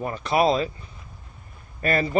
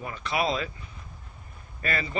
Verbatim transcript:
want to call it. And